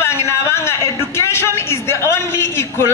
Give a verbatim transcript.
Education is the only equal